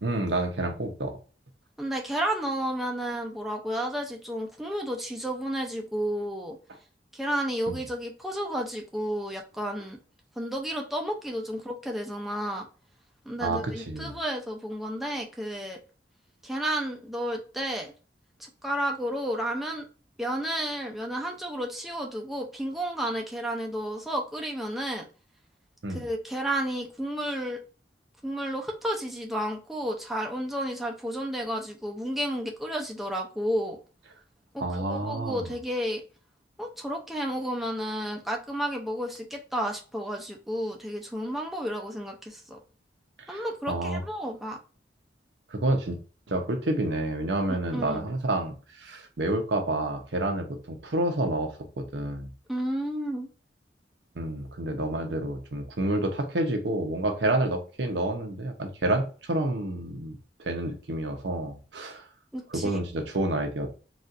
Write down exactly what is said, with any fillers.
음, 나는 계란 꼭 넣어. 근데 계란 넣으면은 뭐라고 해야 되지? 좀 국물도 지저분해지고 계란이 음, 여기저기 퍼져가지고 약간 건더기로 떠먹기도 좀 그렇게 되잖아. 근데 아, 내가 그치. 유튜브에서 본 건데 그 계란 넣을 때 젓가락으로 라면 면을 면을 한쪽으로 치워두고 빈 공간에 계란을 넣어서 끓이면은 음, 그 계란이 국물 국물로 흩어지지도 않고 잘 온전히 잘 보존돼가지고 뭉게뭉게 끓여지더라고. 어 그거 보고 아, 되게 어 저렇게 해 먹으면은 깔끔하게 먹을 수 있겠다 싶어가지고 되게 좋은 방법이라고 생각했어. 한번 그렇게 해 아, 먹어봐. 그건 진짜 꿀팁이네. 왜냐하면은 나는 음, 항상 매울까 봐 계란을 보통 풀어서 먹었었거든. 음, 음, 근데 너 말대로 좀 국물도 탁해지고 뭔가 계란을 넣긴 넣었는데 약간 계란처럼 되는 느낌이어서 그거는 그치. 진짜 좋은 아이디어.